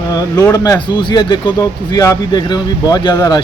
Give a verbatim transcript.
ਲੋੜ ਮਹਿਸੂਸ ਹੀ ਹੈ। ਦੇਖੋ ਤਾਂ ਤੁਸੀਂ ਆਪ ਹੀ ਦੇਖ ਰਹੇ ਹੋ ਵੀ ਬਹੁਤ ਜ਼ਿਆਦਾ ਰਸ਼